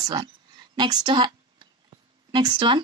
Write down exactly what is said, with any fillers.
one. Next, next one.